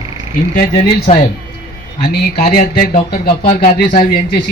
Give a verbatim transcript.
इम्तियाज जलील साहेब आणि कार्याध्यक्ष डॉक्टर गफ्फार कादरी साहेब यांच्याशी